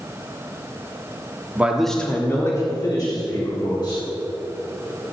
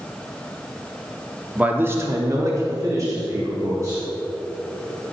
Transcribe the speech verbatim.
By this time, Melik had finished his paper books.